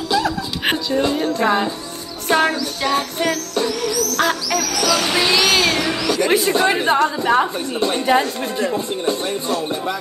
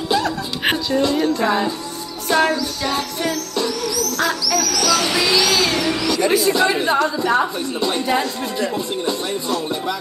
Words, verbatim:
A trillion times. Sergeant Jackson, I am for you. We should go to the other balcony and dance with them.